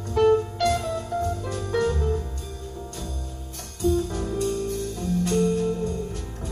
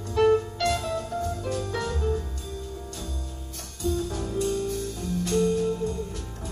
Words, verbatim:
(no speech)